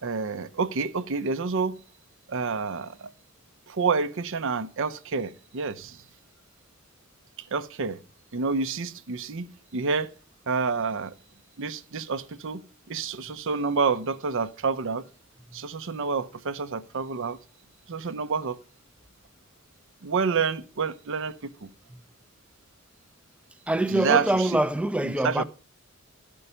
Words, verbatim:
Uh, okay, okay. There's also uh, poor education and healthcare. Yes, healthcare. You know, you see, you see, you hear uh, this this hospital. This so so so number of doctors have traveled out. So so so number of professors have traveled out. So so numbers of well learned well learned people. And if you In are not search of traveling out, sa- you look like in you are search back. of